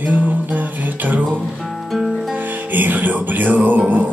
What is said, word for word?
на ветру и влюблю.